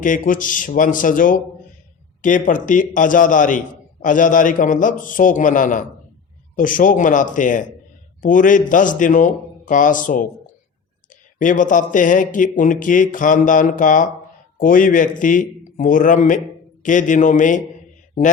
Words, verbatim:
के कुछ वंशजों के प्रति आज़ादारी, आज़ादारी का मतलब शोक मनाना, तो शोक मनाते हैं, पूरे दस दिनों का शोक। वे बताते हैं कि उनके खानदान का कोई व्यक्ति मुहर्रम में के दिनों में